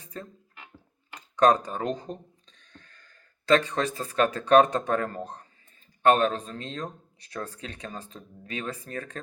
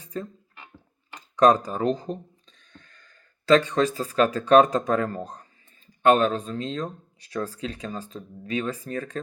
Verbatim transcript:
карта руху, так і хочеться сказати карта перемог. Але розумію, що оскільки в нас тут дві восьмірки,